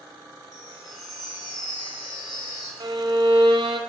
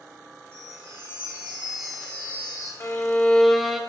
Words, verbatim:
(no speech)